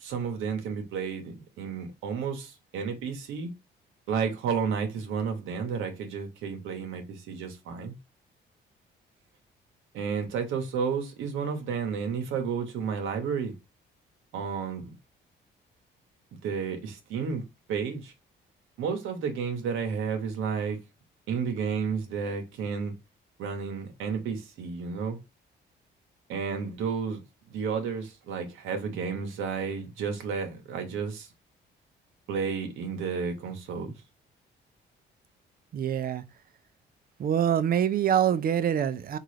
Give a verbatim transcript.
some of them can be played in almost any P C. Like Hollow Knight is one of them that I can just can play in my P C just fine. And Title Souls is one of them. And if I go to my library on the Steam page, most of the games that I have is like indie games that can run in any P C, you know? And those the others like heavy games I just let I just play in the consoles. Yeah. Well, maybe I'll get it at